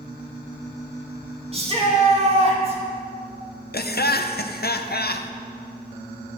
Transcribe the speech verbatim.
Shit!